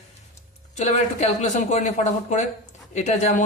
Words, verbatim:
চলো এবার একটু ক্যালকুলেশন করে নিই ফটাফট করে। এটা যেমন